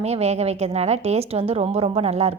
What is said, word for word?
வேக வைக்கிறதுனால டேஸ்ட் வந்து ரொம்ப ரொம்ப நல்லா இருக்கும்.